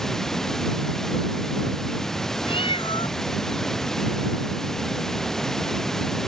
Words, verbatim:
(no speech)